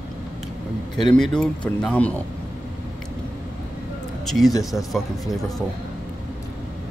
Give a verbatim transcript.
Are you kidding me, dude? Phenomenal. Jesus, that's fucking flavorful.